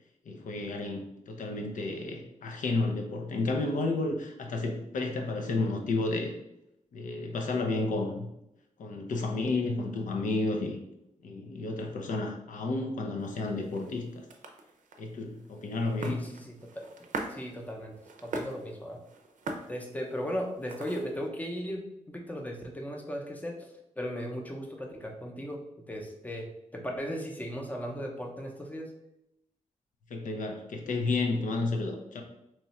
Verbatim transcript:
eh, fue alguien totalmente ajeno al deporte. En cambio, en voleibol hasta se presta para ser un motivo de, de, de pasarla bien con, con tu familia, con tus amigos y, y, y otras personas, aun cuando no sean deportistas. ¿Esto, opinas lo mismo? Sí, sí, sí, total, sí, totalmente. Opino lo mismo, ¿eh? Este, pero bueno, de esto yo me tengo que ir, Víctor, de este, tengo unas cosas que hacer, pero me dio mucho gusto platicar contigo. De este, ¿te parece si seguimos hablando de deporte en estos días? Perfecto, Edgar. Que estés bien, te mando un saludo. Chao.